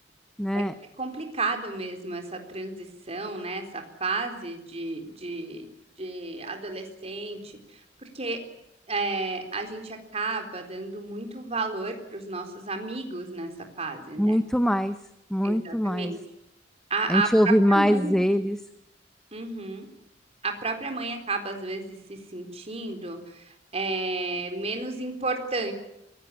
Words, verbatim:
É Né. é complicado mesmo essa transição, né, essa fase de de de adolescente, porque, eh, a gente acaba dando muito valor para os nossos amigos nessa fase, né. Muito mais, muito mais. Exatamente. A A a gente ouve própria mais mãe eles. Uhum. A própria mãe acaba, às vezes, se sentindo, eh, menos importante